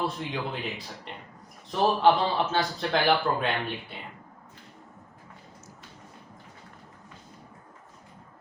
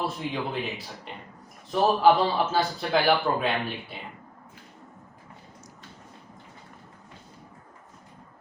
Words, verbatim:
उस वीडियो को भी देख सकते हैं। सो so, अब हम अपना सबसे पहला प्रोग्राम लिखते हैं।